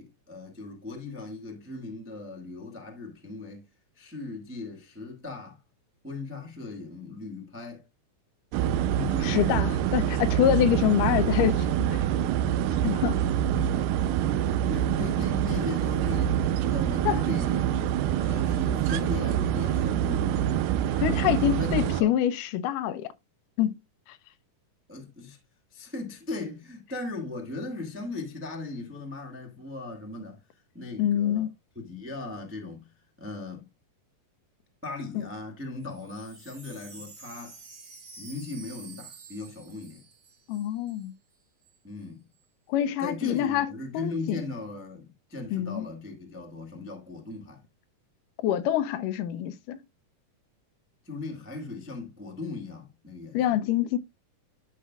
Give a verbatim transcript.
呃，就是国际上一个知名的旅游杂志评为世界十大婚纱摄影旅拍。十大，那除了那个什么马尔代夫。可是他已经被评为十大了呀。嗯。呃，对对，但是我觉得是相对其他的，你说的马尔代夫啊什么的，那个嗯普吉啊这种，呃，巴黎嗯啊这种岛呢，相对来说它名气没有那么大，比较小众一点。哦，嗯。婚纱地，在这那它里我是真正见风景，到了、见识到嗯，了这个叫做什么叫果冻海，果冻海是什么意思？就是那个海水像果冻一样那个颜色。亮晶晶。